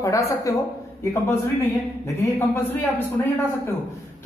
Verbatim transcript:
हटा सकते हो, ये कंपल्सरी नहीं है, लेकिन ये कंपल्सरी आप इसको नहीं हटा सकते हो।